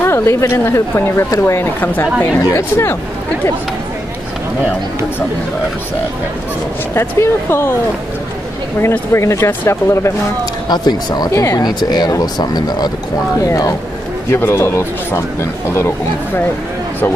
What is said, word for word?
Oh, leave it in the hoop when you rip it away and it comes out cleaner. Yes. Good to know. Good tips. Now we'll put something on the other side there. So. That's beautiful. We're gonna we're gonna dress it up a little bit more. I think so. I think yeah. we need to add yeah. a little something in the other corner. Yeah. You know, give it a little something, a little oomph. Right.